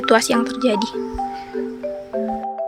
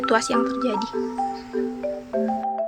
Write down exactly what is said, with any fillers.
situasi yang terjadi.